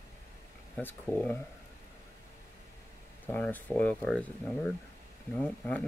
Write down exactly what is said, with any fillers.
That's cool. Donruss foil card. Is it numbered? No, not